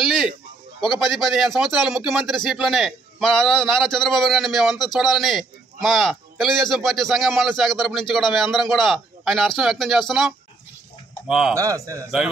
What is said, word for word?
మళ్ళీ ఒక పది పదిహేను సంవత్సరాలు ముఖ్యమంత్రి సీట్లోనే మా నారా చంద్రబాబు గారిని మేమంతా చూడాలని మా తెలుగుదేశం పార్టీ సంఘ మండల శాఖ తరపు నుంచి కూడా మేము అందరం కూడా ఆయన హర్షం వ్యక్తం చేస్తున్నాం.